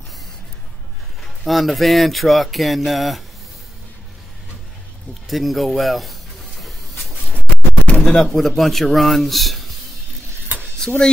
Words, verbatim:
on the van truck, and uh, it didn't go well. Ended up with a bunch of runs. So what I